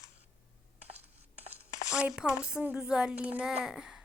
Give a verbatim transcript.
Ay Pams'ın güzelliğine.